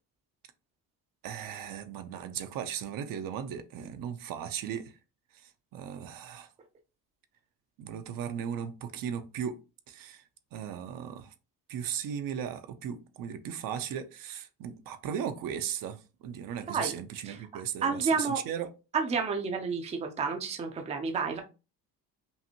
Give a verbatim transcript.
Eh, mannaggia, qua ci sono veramente delle domande eh, non facili. Eh, volevo trovarne una un pochino più, eh, più simile o più, come dire, più facile. Ma proviamo questa. Oddio, non è così Vai, semplice neanche questa, devo essere alziamo, sincero. alziamo il livello di difficoltà, non ci sono problemi, vai, vai.